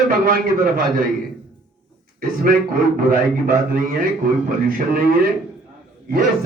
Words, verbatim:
भगवान की तरफ आ जाइए। इसमें कोई बुराई की बात नहीं है, कोई पॉल्यूशन नहीं है। ये